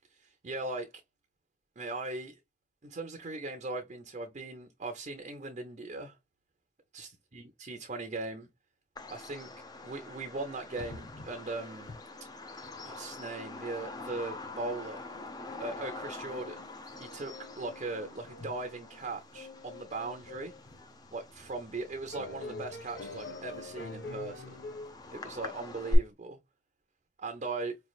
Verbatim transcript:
Yeah, like, mate, I in terms of the cricket games I've been to, I've been I've seen England India, just the T twenty game. I think we we won that game, and um, what's his name? The uh, the bowler, uh, oh Chris Jordan. He took like a like a diving catch on the boundary, like from be it was like one of the best catches I've ever seen in person. It was like unbelievable, and I